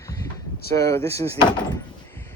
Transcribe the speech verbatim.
So this is the